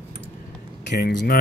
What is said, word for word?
King's Knight.